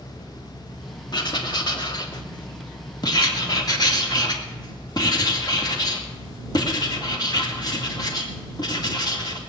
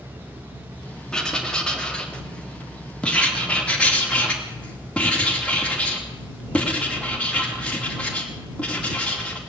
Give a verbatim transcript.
(no speech)